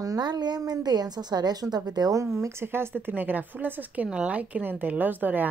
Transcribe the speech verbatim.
κανάλι εμ εν ντι. Αν σας αρέσουν τα βίντεό μου, μην ξεχάσετε την εγγραφούλα σας και ένα like, είναι εντελώς δωρεάν.